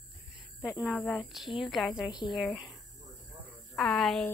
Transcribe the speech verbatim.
But now that you guys are here, I